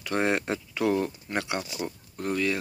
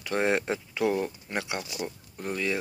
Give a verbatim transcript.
To je to nekako uvijek.